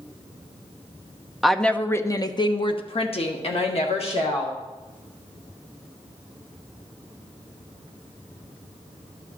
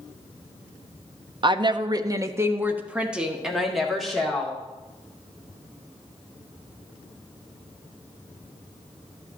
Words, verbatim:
I've never written anything worth printing, and I never shall.